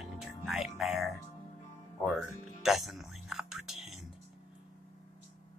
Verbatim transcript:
in your nightmare, or definitely not pretend.